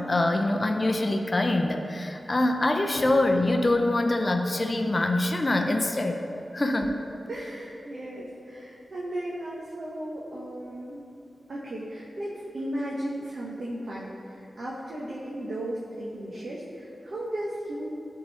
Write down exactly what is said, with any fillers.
uh, you know, unusually kind. Uh, are you sure you don't want a luxury mansion uh, instead? Yes. And then also, um, okay, let's imagine something fun. After getting those three wishes, how does you